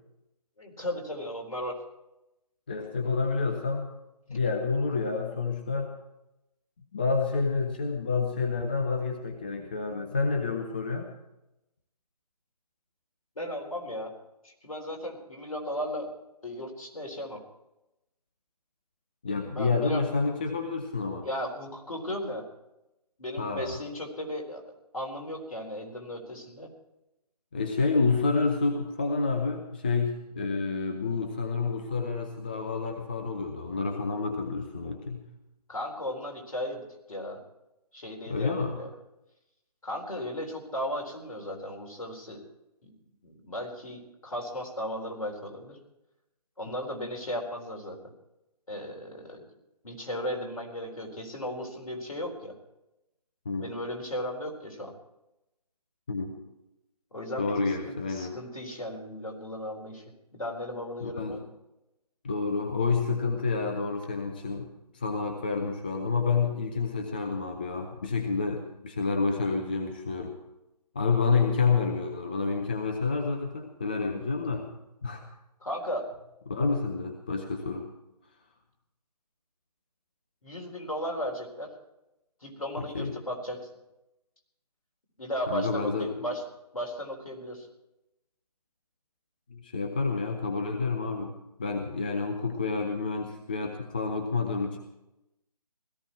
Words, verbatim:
Tabii tabii onlar var. Destek olabiliyorsam bir yerde olur ya. Sonuçta bazı şeyler için bazı şeylerden vazgeçmek gerekiyor abi. Sen ne diyorsun bu soruya? Ben almam ya. Çünkü ben zaten bir milyon dolarla e, yurt dışında yaşayamam. Ya bir Ben yerde biliyorum. başlangıç yapabilirsin ama. Ya hukuk okuyorum ya. Benim Ha. mesleğin çok da bir anlamı yok yani Ender'ın ötesinde. E şey uluslararası hukuk falan abi şey e, bu sanırım uluslararası davalar falan oluyordu. Onlara falan bakabilirsin belki. Kanka onlar hikaye bitik ya. Şey değil Öyle yani. mi? Kanka öyle çok dava açılmıyor zaten uluslararası. Belki kasmas davaları belki olabilir. Onlar da beni şey yapmazlar zaten. Ee, bir çevre edinmen gerekiyor. Kesin olursun diye bir şey yok ya. Hı. Benim öyle bir çevremde yok ya şu an. Hı. O yüzden bir Doğru tık gerçi sıkıntı, aynen. sıkıntı iş yani vlogların alma işi. Bir de anneni babanı göremiyorum. Doğru. O iş sıkıntı ya. Doğru senin için. Sana hak verdim şu an. Ama ben ilkini seçerdim abi ya. Bir şekilde bir şeyler başarabileceğimi düşünüyorum. Abi bana imkan vermiyorlar. Bana bir imkan verseler zaten neler yapacağım da. Kanka Var mı sende başka soru? yüz bin dolar verecekler. Diplomanı Okey. yırtıp atacaksın. Bir daha Kanka baştan bazen okuyup baş, baştan okuyabiliyorsun. şey yaparım ya. Kabul ederim abi. Ben yani hukuk veya bir mühendislik veya tıp falan okumadığım için